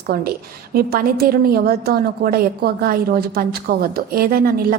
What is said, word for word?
చేసుకోండి. మీ పనితీరును ఎవరితోనూ కూడా ఎక్కువగా ఈరోజు పంచుకోవద్దు. ఏదైనా నిల్ల